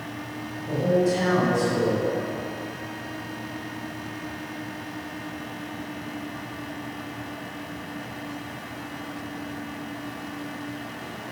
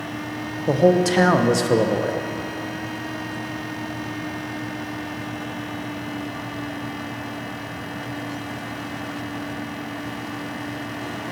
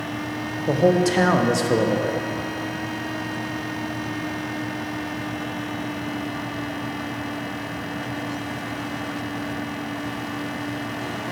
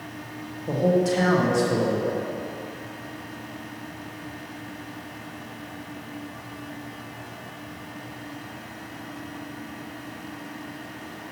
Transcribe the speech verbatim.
The whole town was full of oil.